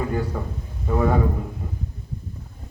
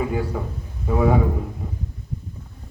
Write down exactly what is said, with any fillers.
చేస్తాం వ్యవధానం గురించి